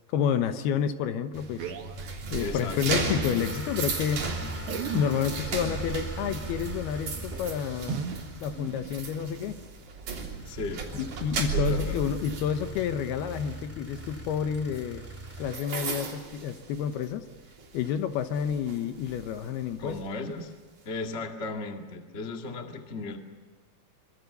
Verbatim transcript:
como donaciones, por ejemplo, pues, eh, por ejemplo, el Exacto. éxito, el éxito creo que eh, normalmente te van a pedir, ay, ¿quieres donar esto para la fundación de no sé qué? Sí. Y, y, y, todo eso que uno, y todo eso que regala a la gente que dices tú, pobre, de clase media, a este tipo de empresas, ellos lo pasan y, y les rebajan el impuesto. Como esas. Exactamente. Eso es una triquiñuela.